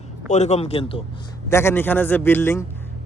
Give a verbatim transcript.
ওরকম কিন্তু। দেখেন এখানে যে বিল্ডিং,